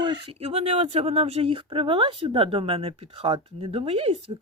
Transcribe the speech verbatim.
Ось, і вони, оце вона вже їх привела сюди до мене під хату, не до моєї свекрухи.